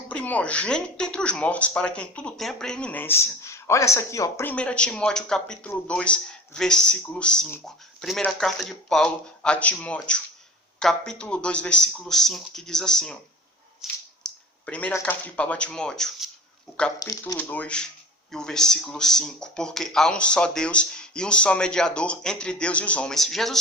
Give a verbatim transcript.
primogênito dentre os mortos, para quem tudo tem a preeminência. Olha essa aqui, ó, primeira Timóteo capítulo dois, versículo cinco. Primeira carta de Paulo a Timóteo, capítulo dois, versículo cinco, que diz assim, ó. Primeira carta de Paulo a Timóteo, o capítulo dois e o versículo cinco. Porque há um só Deus e um só mediador entre Deus e os homens, Jesus